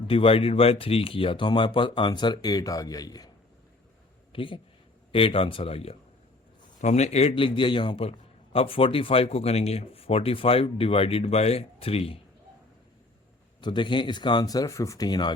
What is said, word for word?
Divided by three किया तो हमारे पास आंसर एट आ गया। ये ठीक है, एट आंसर आ गया तो हमने एट लिख दिया यहाँ पर। अब फोर्टी फाइव को करेंगे, forty five divided by three तो देखें इसका आंसर फिफ्टीन आ गया।